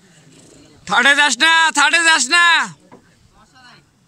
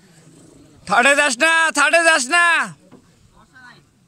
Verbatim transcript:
থার্ডে যাস না, থার্ডে যাস না।